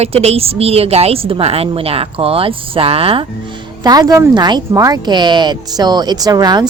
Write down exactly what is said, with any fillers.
For today's video guys, dumaan muna ako sa Tagum Night Market. So, it's around